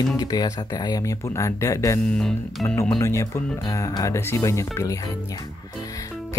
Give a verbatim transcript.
gitu ya, sate ayamnya pun ada dan menu-menunya pun uh, ada sih banyak pilihannya.